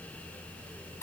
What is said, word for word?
(no speech)